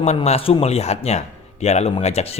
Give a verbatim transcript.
Teman Masu melihatnya. Dia lalu mengajak